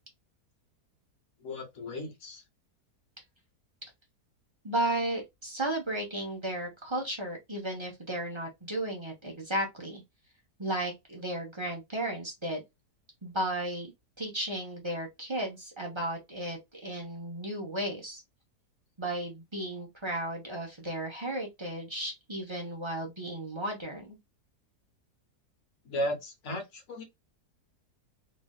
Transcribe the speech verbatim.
What ways? By celebrating their culture, even if they're not doing it exactly like their grandparents did, by teaching their kids about it in new ways, by being proud of their heritage, even while being modern. That's actually